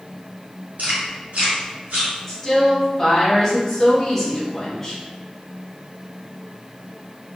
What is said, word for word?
Still, fire isn't so easy to quench.